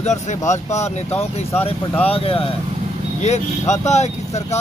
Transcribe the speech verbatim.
उधर से भाजपा नेताओं के इशारे पर ढहा गया है। ये दिखाता है कि सरकार